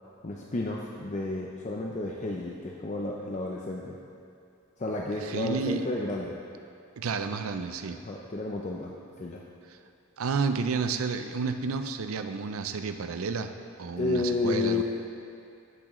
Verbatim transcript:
un spin-off de solamente de Hailey, que es como la, la adolescente. O sea, la que es la adolescente Hailey, de grande. claro, la más grande, sí. Ajá, que era como tonta, ella. Ah, querían hacer un spin-off, sería como una serie paralela o una secuela. Eh,